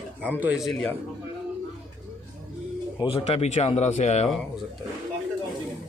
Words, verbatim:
हम तो ऐसे लिया, हो सकता है पीछे आंध्रा से आया हो, हो सकता है।